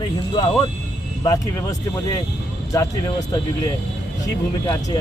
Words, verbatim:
हिंदू आहोत, बाकी व्यवस्थेमध्ये जाती व्यवस्था बिघडली आहे, ही भूमिका आजची